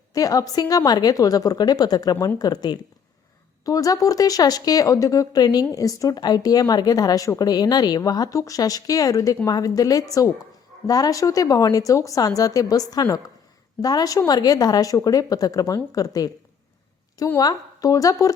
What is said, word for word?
ते अपसिंगा मार्गे तुळजापूरकडे पथक्रमण करतील. तुळजापूर ते शासकीय औद्योगिक training institute I T I मार्गे धाराशिवकडे येणारी वाहतूक शासकीय आयुर्वेदिक महाविद्यालय चौक, धाराशिव ते भवानी चौक, सांजा ते बस स्थानक, धाराशिव मार्गे धाराशिवकडे पथक्रमण करतील. किंवा तुळजापूर